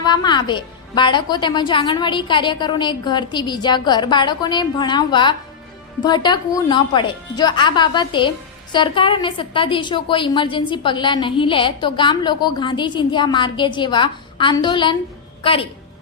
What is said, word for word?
કરવામાં આવે। બાળકો તેમજ આંગણવાડી કાર્યકરોને ઘરથી બીજા ઘર બાળકોને ભણાવવા ભટકવું ન પડે। જો આ બાબતે સરકાર અને સત્તાધીશો કોઈ ઇમરજન્સી પગલાં નહીં લે તો ગામ લોકો ગાંધી ચિંધ્યા માર્ગે જેવા આંદોલન કરી